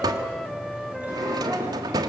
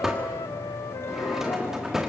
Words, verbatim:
(no speech)